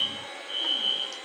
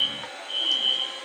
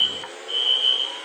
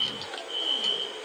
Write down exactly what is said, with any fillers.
(no speech)